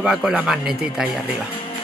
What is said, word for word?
Va con la magnetita ahí arriba.